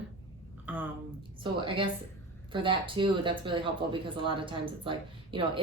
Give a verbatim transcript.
Um, so I guess for that too, that's really helpful because a lot of times it's like, you know,